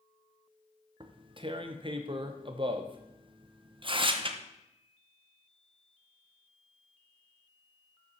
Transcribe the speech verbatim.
Tearing paper above.